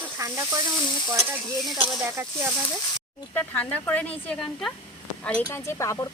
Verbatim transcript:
একটু ঠান্ডা করে নেবো, নিয়ে কড়াটা ধুয়ে নিয়ে তারপর দেখাচ্ছি আপনাদের। পুরটা ঠান্ডা করে নিয়েছি এখানটা। আর এখানে যে পাঁপড়